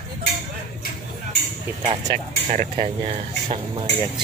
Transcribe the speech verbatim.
Kita cek harganya sama yang